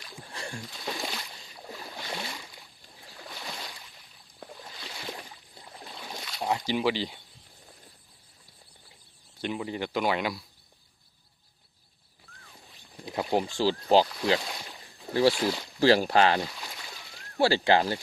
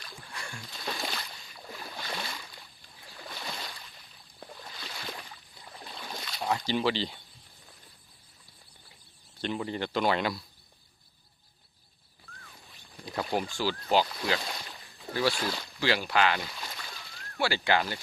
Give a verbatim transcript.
หากินบ่ดีกินบ่ดีแต่ตัวหน่อยน้ำนี่ครับผมสูตรปอกเปลือกหรือว่าสูตรเปลืองผ่านี่ว่าได้การเลย